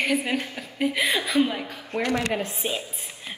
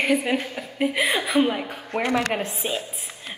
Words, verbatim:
I'm like, where am I gonna sit?